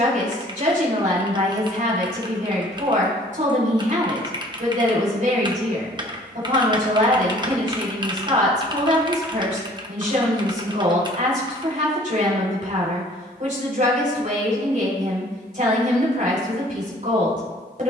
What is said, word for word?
druggist, judging Aladdin by his habit to be very poor, told him he had it, but that it was very dear. Upon which Aladdin, penetrating his thoughts, pulled out his purse, and showing him some gold, asked for half a dram of the powder, which the druggist weighed and gave him, telling him the price was a piece of gold.